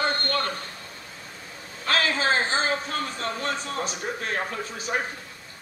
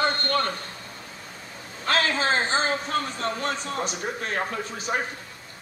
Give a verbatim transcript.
Third quarter. I ain't heard Earl Thomas not one time. That's a good thing. I played free safety.